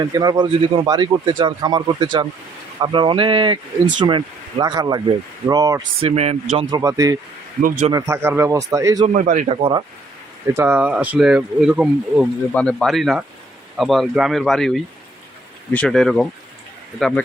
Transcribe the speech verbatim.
কেনার পরে যদি কোনো বাড়ি করতে চান, খামার করতে চান, আপনার অনেক ইনস্ট্রুমেন্ট রাখার লাগবে, রড, সিমেন্ট, যন্ত্রপাতি, লোকজনের থাকার ব্যবস্থা। এই জন্যই বাড়িটা করা। এটা আসলে ওইরকম মানে বাড়ি না, আবার গ্রামের বাড়ি, ওই বিষয়টা এরকম। এটা আপনি